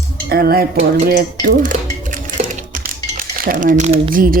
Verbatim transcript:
এবার পড়বে একটু সামান্য জিরে,